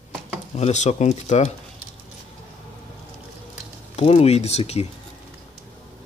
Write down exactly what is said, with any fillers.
Olha só como que tá poluído isso aqui.